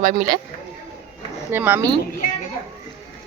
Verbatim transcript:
সবাই মিলে। মামি